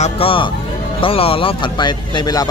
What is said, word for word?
ครับก็ต้องรอรอบถัดไปในเวลา